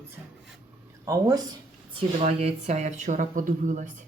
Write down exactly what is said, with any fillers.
А ось ці два яйця я вчора подивилась.